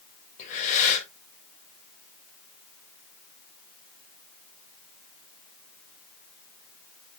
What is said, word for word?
(no speech)